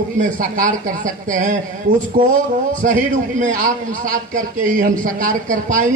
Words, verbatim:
में साकार कर सकते हैं, उसको सही रूप में आत्मसात करके ही हम साकार कर पाएंगे।